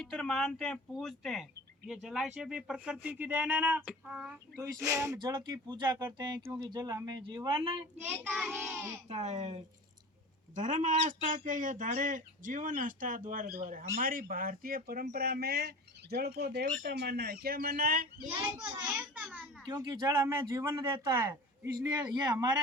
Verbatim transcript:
पवित्र मानते हैं, पूजते हैं। ये जलाशय भी प्रकृति की देन है ना, हाँ। तो इसलिए हम जल की पूजा करते हैं, क्योंकि जल हमें जीवन देता है, देता है। धर्म आस्था के ये धारे जीवन आस्था द्वार द्वार। हमारी भारतीय परंपरा में जल को देवता माना है। क्या माना है? जल को देवता माना, क्योंकि जल हमें जीवन देता है, इसलिए ये हमारे